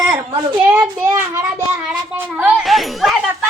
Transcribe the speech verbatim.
રમવાનું બે બે હાડા બે હાડા ત્રણ ઓય બાપા